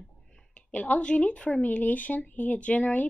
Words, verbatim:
الالجينيت formulation هي generally